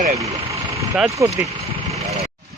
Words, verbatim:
રાજકોટ થી